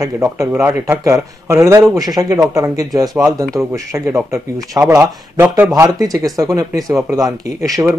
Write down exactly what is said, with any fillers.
विशेषज्ञ डॉक्टर विराट ठक्कर और हृदय रोग विशेषज्ञ डॉक्टर अंकित जायसवाल, दंत रोग विशेषज्ञ डॉक्टर पीयूष छाबड़ा, डॉक्टर भारती चिकित्सकों ने अपनी सेवा प्रदान की। इस शिविर